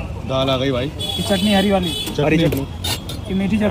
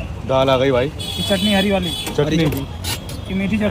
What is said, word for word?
दाल आ गई भाई, चटनी हरी वाली, चटनी की मीठी चटनी।